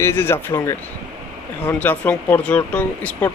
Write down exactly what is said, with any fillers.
এই যে জাফলংয়ের এখন জাফলং পর্যটক স্পট